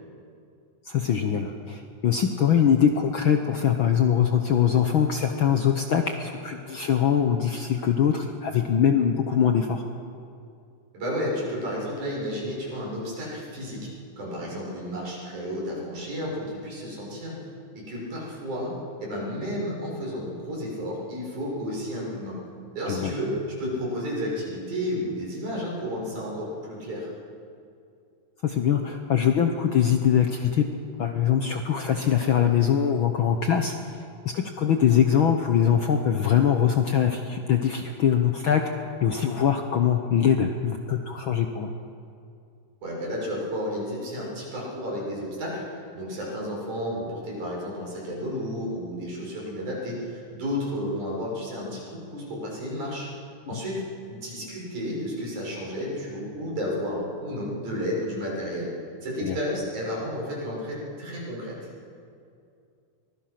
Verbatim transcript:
Ça, c'est génial. Et aussi, tu aurais une idée concrète pour faire, par exemple, ressentir aux enfants que certains obstacles sont plus différents ou difficiles que d'autres, avec même beaucoup moins d'efforts? Bah ouais, tu peux par exemple là imaginer, tu vois, un obstacle physique, comme par exemple une marche très haute à franchir pour qu'ils puissent se sentir et que parfois, eh ben, même en faisant de gros efforts, il faut aussi un coup de main. D'ailleurs, Je si tu vois. veux, je peux te proposer des activités ou des images hein, pour rendre ça encore plus clair. Ça, c'est bien. Ah, je veux bien, du coup, des idées d'activités, par exemple, surtout faciles à faire à la maison ou encore en classe. Est-ce que tu connais des exemples où les enfants peuvent vraiment ressentir la, fi- la difficulté d'un obstacle et aussi voir comment l'aide peut tout changer pour eux? Ouais, ben là, tu vas pouvoir organiser, tu sais, un petit parcours avec des obstacles. Donc, certains enfants vont porter par exemple un sac à dos lourd ou des chaussures inadaptées. D'autres vont avoir, tu sais, un petit coup de pouce pour passer une marche. Ensuite, discuter de ce que ça changeait du coup d'avoir ou non de l'aide ou du matériel. Cette Génial. expérience, elle va rendre en fait l'entraide très concrète.